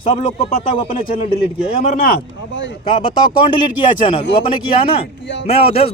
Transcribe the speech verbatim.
सब लोग को पता वो अपने चैनल डिलीट किया है। अमरनाथ का बताओ कौन डिलीट किया है चैनल? वो अपने किया है ना। मैं अवधेश